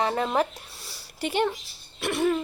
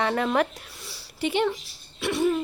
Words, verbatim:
आना मत, ठीक है।